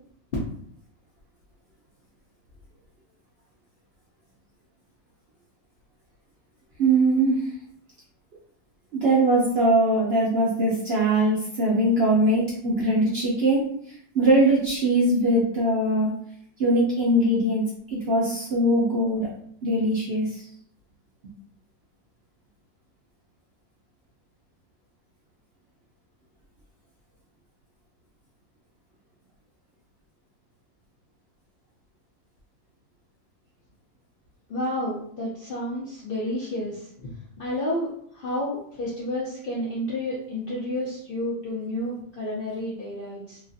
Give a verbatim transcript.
Hmm. There was uh, there was this Charles serving gourmet grilled chicken, grilled cheese with uh, unique ingredients. It was so good, delicious. Wow, that sounds delicious. I love how festivals can intro- introduce you to new culinary delights.